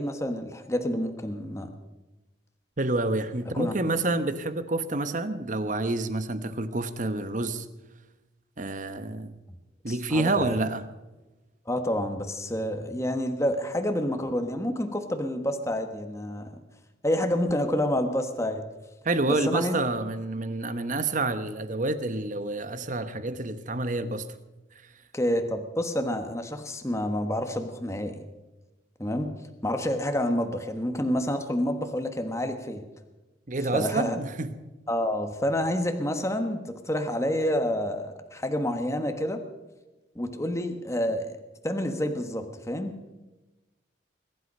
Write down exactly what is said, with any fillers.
مثلا الحاجات اللي ممكن حلو أوي. انت اكون ممكن عاملها. مثلا بتحب الكفتة، مثلا لو عايز مثلا تاكل كفتة بالرز، آه ليك فيها ولا عارفها. لأ؟ اه طبعا، بس آه، يعني لا حاجه بالمكرونه، يعني ممكن كفته بالباستا عادي يعني آه، اي حاجه ممكن اكلها مع الباستا عادي. حلو أوي. بس انا عايز. الباستا من من من أسرع الأدوات ال- وأسرع الحاجات اللي تتعمل هي الباستا. اوكي طب بص، انا انا شخص ما ما بعرفش اطبخ نهائي. تمام. ما اعرفش اي حاجه عن المطبخ، يعني ممكن مثلا ادخل المطبخ اقول لك المعالق فين. ايه ف ده أصلا؟ اه فانا عايزك مثلا تقترح عليا حاجه معينه كده، وتقول لي آه تتعمل ازاي بالظبط، فاهم؟